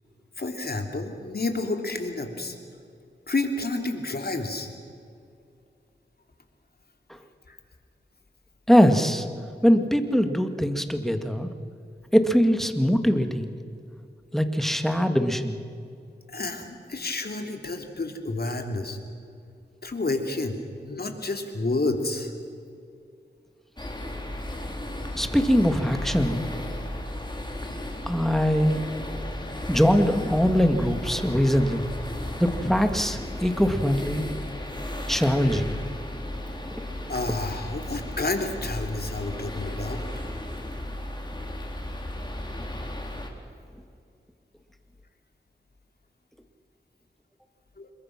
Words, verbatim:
For example, neighborhood cleanups, tree planting drives. Yes, when people do things together, it feels motivating, like a shared mission. And it surely does build awareness through action, not just words. Speaking of action, I joined online groups recently that practice eco-friendly challenging. What kind of challenges are we talking about?